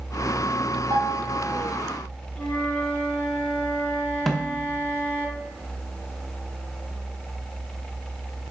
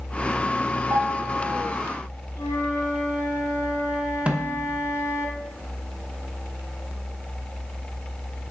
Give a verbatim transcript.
(no speech)